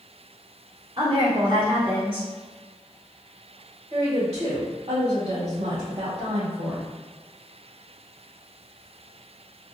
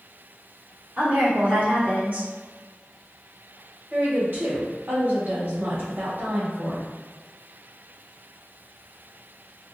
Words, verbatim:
A miracle had happened. Very good, too. Others have done as much without dying for it.